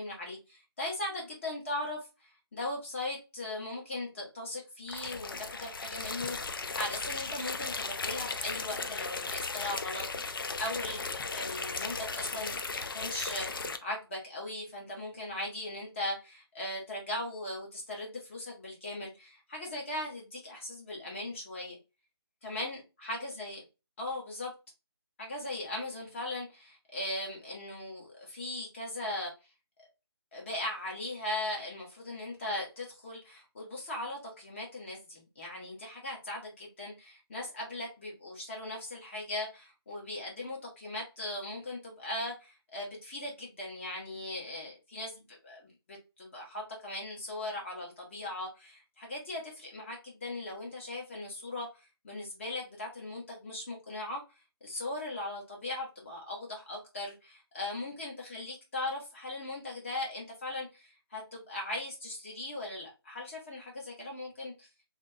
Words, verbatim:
من عليه. ده هيساعدك جدًا تعرف ده ويب سايت ممكن ت تثق فيه وتاخد الحاجة منه، على أساس إن أنت ممكن تبدلها في أي وقت لو لاحظتها غلط، أو المنتج أصلًا مكانش عاجبك أوي، فأنت ممكن عادي إن أنت آآ ترجعه وتسترد فلوسك بالكامل. حاجة زي كده هتديك إحساس بالأمان شوية. كمان حاجة زي آه بالضبط، حاجة زي أمازون فعلًا، آمم إنه في كذا باقع عليها، المفروض إن أنت تدخل وتبُص على تقييمات الناس دي، يعني دي حاجة هتساعدك جدًا. ناس قبلك بيبقوا اشتروا نفس الحاجة وبيقدّموا تقييمات ممكن تبقى آآ بتفيدك جدًا، يعني آآ في ناس ب بتبقى حاطة كمان صور على الطبيعة. الحاجات دي هتفرق معاك جدًا لو أنت شايف إن الصورة بالنسبة لك بتاعة المنتج مش مقنعة. الصور اللي على الطبيعة بتبقى أوضح أكتر، آآ ممكن تخلّيك تعرف هل المنتج ده أنت فعلًا هتبقى عايز تشتريه والّا لأ. هل شايف إن حاجة زي كده ممكن